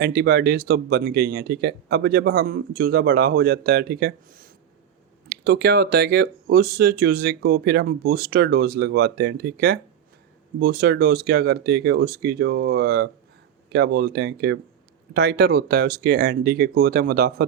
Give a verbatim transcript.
Antibodies तो बन गई हैं, ठीक है। अब जब हम चूज़ा बड़ा हो जाता है, ठीक है, तो क्या होता है कि उस चूज़े को फिर हम बूस्टर डोज लगवाते हैं, ठीक है। बूस्टर डोज क्या करती है कि उसकी जो आ, क्या बोलते हैं कि टाइटर होता है, उसके एंटी के क़ुव्वत मुदाफ़त